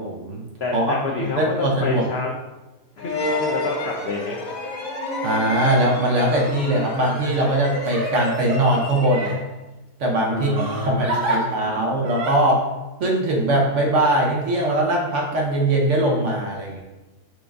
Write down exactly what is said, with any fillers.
แต่อ๋อแต่พอดีถ้าได้ว่าเราไปตัวสะดวกช้าครึ่งชั่วโมงก็ต้องกลับเลยอ่าแล้วมันแล้วแต่ที่เลยครับบางที่เราก็จะไปกางเต็นท์นอนข้างบนเลยแต่บางที่ทำไปไปเช้าแล้วก็ขึ้นถึงแบบบ่ายๆเที่ยงแล้วก็นั่งพักกันเย็นๆก็ลงมาอะไรอย่างเงี้ย